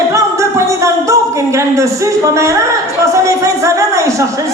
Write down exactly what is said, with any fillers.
Plante deux poignées dans le dos pour qu'il y ait une graine dessus, c'est pas marrant. Je passais les fins de semaine à aller chercher le